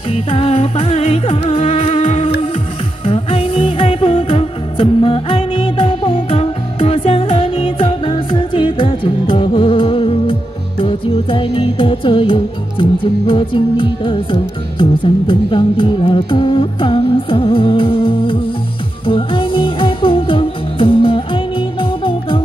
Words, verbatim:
祈祷拜托，我爱你爱不够，怎么爱你都不够，多想和你走到世界的尽头，我就在你的左右，紧紧握紧你的手，就算天荒地老不放手。我爱你爱不够，怎么爱你都不够，